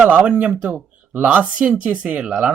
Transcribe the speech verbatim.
లావణ్యంతో లాస్యం చేసే లలనా